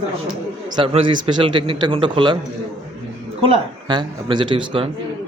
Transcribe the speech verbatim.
sir আপনার যে special টেকনিকটা কোনটা খোলার খোলা হ্যাঁ আপনি যেটা ইউজ করেন